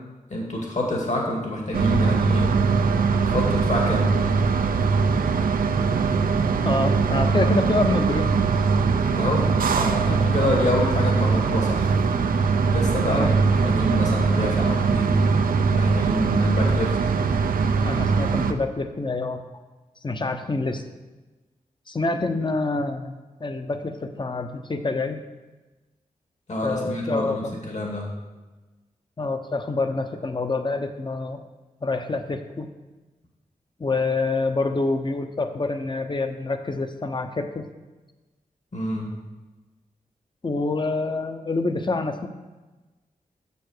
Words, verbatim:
انتوا خط دفاعكم انتوا محتاجين يعني ايه؟ خط دفاع كامل. اه آه، كده كده في ارنولد دلوقتي. اهو آه، كده دي اول حاجه المفروض توصل. لسه بقى محتاجين مثلا مدافع او اتنين، محتاجين باك ليفت. انا سمعت ان في باك ليفت جاي اه، بس مش عارفين لسه. سمعت ان آه، الباك ليفت بتاع بنفيكا جاي. اه انا سمعت برضه نفس الكلام ده. اه في اخبار نفت الموضوع ده، قالت انه رايح لاتليتيكو. وبرضه بيقول في اخبار ان الريال مركز لسه مع كيركز. امم وقلوب الدفاع انا سمعت